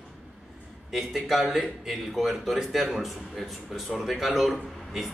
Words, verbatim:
Este cable, el cobertor externo, el, el supresor de calor,